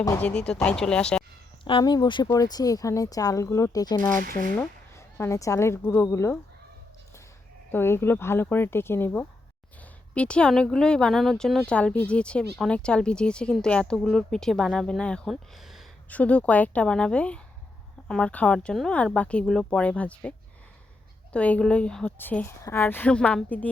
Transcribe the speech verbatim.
ভেজে দিই, তো তাই চলে আসে। আমি বসে পড়েছি এখানে চালগুলো টেকে নেওয়ার জন্য, মানে চালের গুঁড়োগুলো। তো এগুলো ভালো করে টেকে নিব। পিঠে অনেকগুলোই বানানোর জন্য চাল ভিজিয়েছে, অনেক চাল ভিজিয়েছে, কিন্তু এতগুলোর পিঠে বানাবে না এখন, শুধু কয়েকটা বানাবে আমার খাওয়ার জন্য, আর বাকিগুলো পরে ভাজবে। তো এগুলোই হচ্ছে। আর মাম্পি দিয়ে